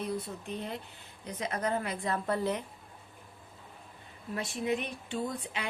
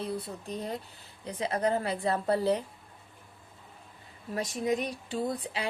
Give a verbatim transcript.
Use होती है। जैसे अगर हम एग्जांपल लें मशीनरी, टूल्स एंड